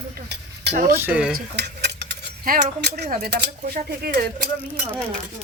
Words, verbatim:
হ্যাঁ ওরকম করেই হবে, তারপরে খোসা থেকেই যাবে, পুরো মিহি হবে না।